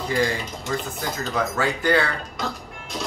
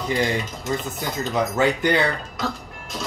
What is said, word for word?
Okay, where's the center divide? Right there.